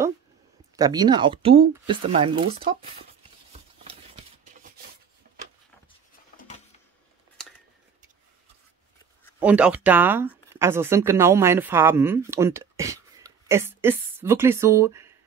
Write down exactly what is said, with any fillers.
Sabine, auch du bist in meinem Lostopf. Und auch da, also es sind genau meine Farben. Und es ist wirklich so,